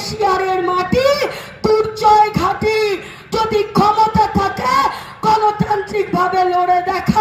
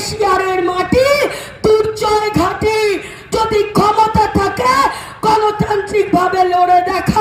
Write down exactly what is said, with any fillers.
শিয়ারের মাটি দুর্জয় ঘাটি। যদি ক্ষমতা থাকে গণতান্ত্রিক ভাবে লড়ে দেখা